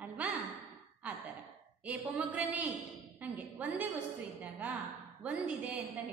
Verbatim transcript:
ಅಲ್ವಾ? ಆ ಥರ. ಎ ಪೊಮೊಗ್ರನೇಟ್ ಹಾಗೆ ಒಂದೇ ವಸ್ತು ಇದ್ದಾಗ ಒಂದಿದೆ ಅಂತ